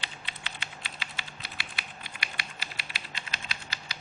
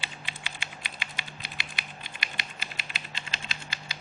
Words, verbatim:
(no speech)